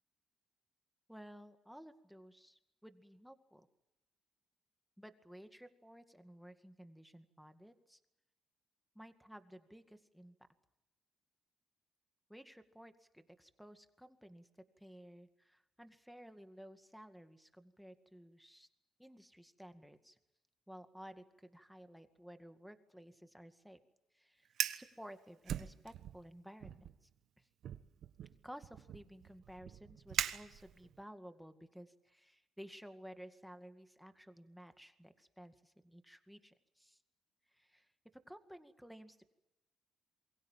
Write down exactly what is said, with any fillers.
Well, all of those would be helpful. But wage reports and working condition audits might have the biggest impact. Wage reports could expose companies that pay unfairly low salaries compared to s- industry standards, while audit could highlight whether workplaces are safe, supportive, and respectful environments. Cost of living comparisons would also be valuable because they show whether salaries actually match the expenses in each region. If a company claims to